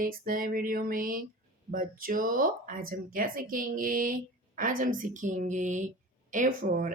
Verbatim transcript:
इस नए वीडियो में बच्चों आज हम क्या सीखेंगे? आज हम सीखेंगे ए फॉर